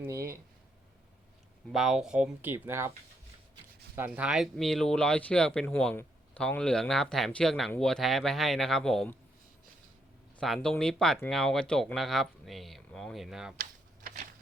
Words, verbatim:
นี้เบาคมกริบนะครับสันท้ายมีรูร้อยเชือกเป็นห่วงทองเหลืองนะครับแถมเชือกหนังวัวแท้ไปให้นะครับผมสันตรงนี้ปัดเงากระจกนะครับนี่มองเห็นนะครับ